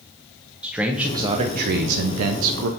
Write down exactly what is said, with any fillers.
Strange exotic trees and dense